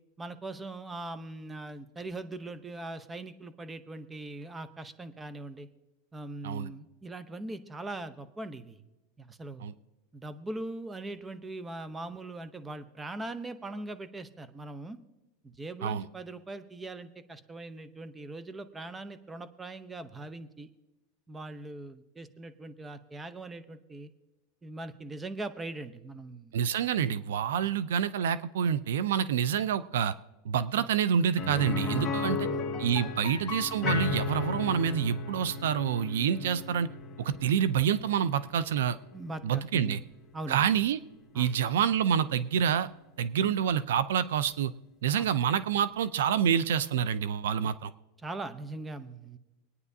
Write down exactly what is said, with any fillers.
మన కోసం ఆహ్, హ్మ్, ఆహ్, సరిహద్దుల్లోటి ఆ సైనికులు పడేటువంటి ఆ కష్టం కానివ్వండి, ఆహ్, అవును. హ్మ్, ఇలాంటివన్నీ చాలా గొప్పండి ఇవి. అసలు అవును. డబ్బులు అనేటువంటివి మా మామూలు అంటే వాళ్ళు ప్రాణాన్నే పణంగా పెట్టేస్తారు. మనం జేబులోంచి అవును. రూ. పది తీయాలంటే కష్టమైనటువంటి ఈ రోజుల్లో ప్రాణాన్ని తృణప్రాయంగా భావించి, వాళ్ళు చేస్తున్నటువంటి ఆ త్యాగం అనేటువంటిది ఇది మనకి నిజంగా ప్రైడ్ అండి. మనం నిజంగానండి. వాళ్ళు గనక లేకపోయుంటే మనకు నిజంగా ఒక భద్రత అనేది ఉండేది కాదండి. ఎందుకంటే ఈ బయట దేశం వాళ్ళు ఎవరెవరో మన మీద ఎప్పుడొస్తారో, ఏం చేస్తారో అని ఒక తెలియని భయంతో మనం బతకాల్సిన బతకాల్సిందే. బతుకండి. అవునండి. కానీ ఈ ఆ! జవాన్లు మన దగ్గర దగ్గరుండి వాళ్ళు కాపలా కాస్తూ ఆ! నిజంగా మనకు మాత్రం చాలా మేలు చేస్తున్నారండి వాళ్ళు మాత్రం. చాలా నిజంగా